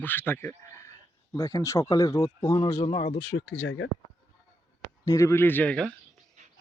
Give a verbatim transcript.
বসে থাকে। দেখেন সকালে রোদ পোহানোর জন্য আদর্শ একটি জায়গা, নিরিবিলি জায়গা।